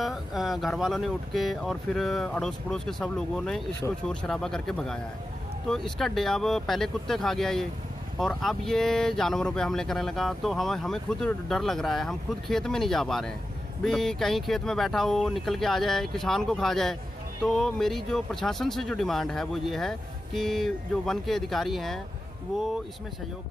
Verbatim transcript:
घर वालों ने उठ के और फिर अड़ोस पड़ोस के सब लोगों ने इसको शोर शराबा करके भगाया है। तो इसका अब पहले कुत्ते खा गया ये, और अब ये जानवरों पे हमले करने लगा। तो हम हमें खुद डर लग रहा है, हम खुद खेत में नहीं जा पा रहे हैं भी, कहीं खेत में बैठा हो निकल के आ जाए, किसान को खा जाए। तो मेरी जो प्रशासन से जो डिमांड है वो ये है कि जो वन के अधिकारी हैं वो इसमें सहयोग